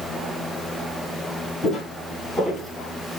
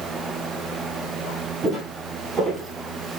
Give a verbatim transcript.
(no speech)